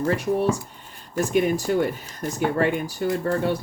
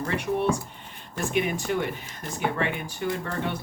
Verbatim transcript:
rituals. Let's get into it. Let's get right into it, Virgos.